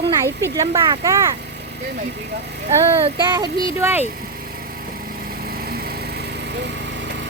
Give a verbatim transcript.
ตรงไหนปิดลำบากก็แก้ใหม่พี่ครับเออแก้ให้พี่ด้วย